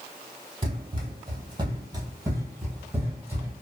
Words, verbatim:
(no speech)